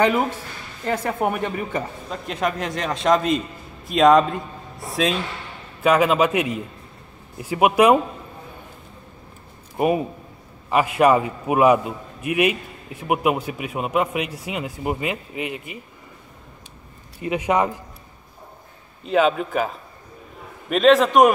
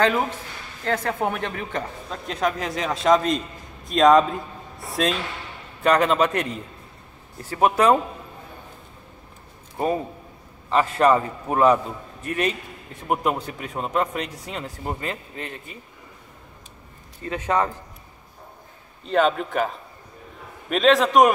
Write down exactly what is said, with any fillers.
Hilux, essa é a forma de abrir o carro. Tá aqui a chave reserva, a chave que abre sem carga na bateria. Esse botão com a chave para o lado direito. Esse botão você pressiona para frente assim, ó, nesse movimento. Veja aqui. Tira a chave e abre o carro. Beleza, turma?